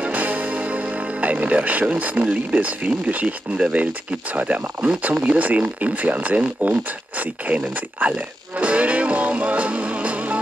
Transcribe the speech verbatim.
Eine der schönsten Liebesfilmgeschichten der Welt gibt's heute am Abend zum Wiedersehen im Fernsehen und Sie kennen sie alle.